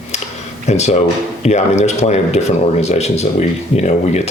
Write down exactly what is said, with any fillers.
And so, yeah, I mean, there's plenty of different organizations that we, you know, we get